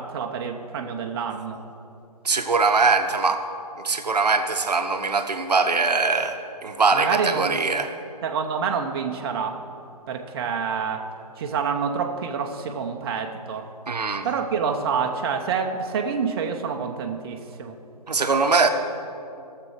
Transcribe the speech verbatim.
sarà per il premio dell'anno. Sicuramente, ma sicuramente sarà nominato in varie, in varie categorie. Non, secondo me non vincerà, perché ci saranno troppi grossi competitor. Mm. Però chi lo sa, cioè se, se vince io sono contentissimo. Secondo me